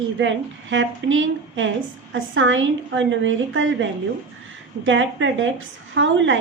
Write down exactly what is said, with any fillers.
event happening is assigned a numerical value that predicts how likely